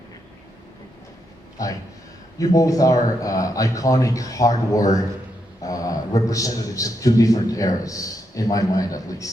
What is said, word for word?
Hi. You both are uh, iconic hardware uh, representatives of two different eras, in my mind at least.